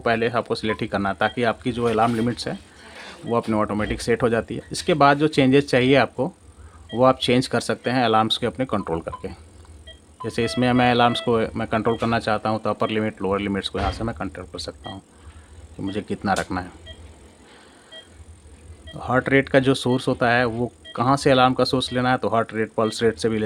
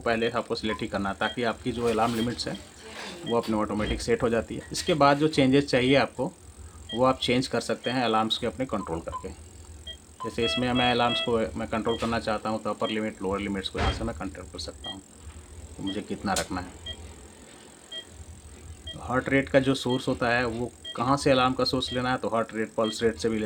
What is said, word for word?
पहले आपको सिलेक्ट ही करना है ताकि आपकी जो अलार्म लिमिट्स है वो अपने ऑटोमेटिक सेट हो जाती है। इसके बाद जो चेंजेस चाहिए आपको वो आप चेंज कर सकते हैं अलार्म्स के अपने कंट्रोल करके। जैसे इसमें मैं अलार्म्स को मैं कंट्रोल करना चाहता हूँ तो अपर लिमिट लोअर लिमिट्स को यहाँ से मैं कंट्रोल कर सकता हूँ कि मुझे कितना रखना है। हार्ट रेट का जो सोर्स होता है वो कहाँ से अलार्म का सोर्स लेना है, तो हार्ट रेट पल्स रेट से भी